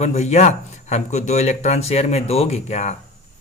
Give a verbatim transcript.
भैया हमको दो इलेक्ट्रॉन शेयर में दोगे क्या?